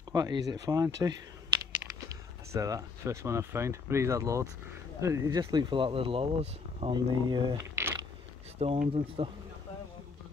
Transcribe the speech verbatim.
Quite easy to find too. I say that, first one I've found, but he's had loads. You just look for like little hollows on the uh, stones and stuff.